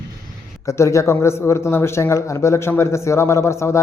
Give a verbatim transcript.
കത്തോലിക്ക കോൺഗ്രസ് ഉയർത്തുന്ന വിഷയങ്ങൾ അൻപത് ലക്ഷം വരുന്ന സീറോ മലബാർ സമുദായം